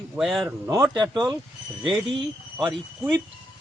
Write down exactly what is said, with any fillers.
were not at all ready or equipped